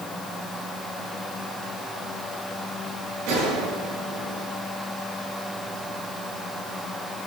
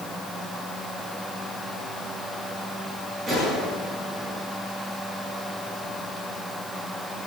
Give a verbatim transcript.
(no speech)